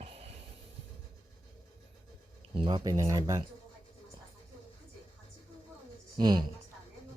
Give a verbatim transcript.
ว่าเป็นยังไงบ้างอืม